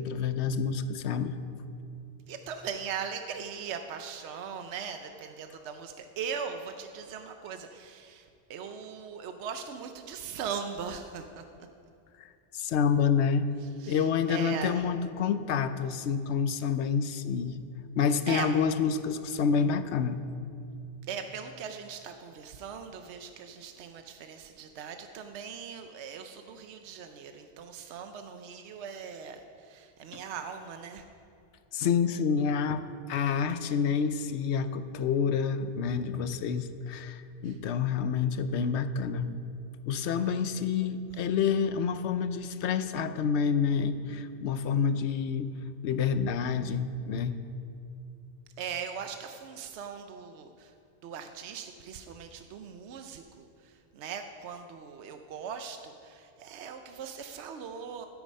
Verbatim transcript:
através das músicas, sabe? E também a alegria, a paixão, né? Dependendo da música. Eu vou te dizer uma coisa. Eu, eu gosto muito de samba. Samba, né? Eu ainda é. não tenho muito contato, assim, com o samba em si. Mas tem é. algumas músicas que são bem bacanas. É, pelo que a gente está conversando, eu vejo que a gente tem uma diferença de idade. Também, eu sou do Rio de Janeiro, então o samba no Rio é, é minha alma, né? Sim, sim, a, a arte, né, em si, a cultura, né, de vocês. Então, realmente é bem bacana. O samba em si, ele é uma forma de expressar também, né? Uma forma de liberdade, né? É, eu acho que a função do, do artista, e principalmente do músico, né? Quando eu gosto, é o que você falou.